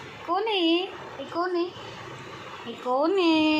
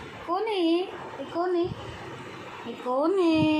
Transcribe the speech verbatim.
कोण आहे हे? कोण आहे हे? कोण आहे?